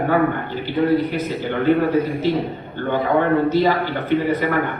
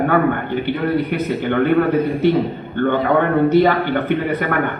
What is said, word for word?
norma y el que yo le dijese que los libros de Tintín lo acababan en un día y los fines de semana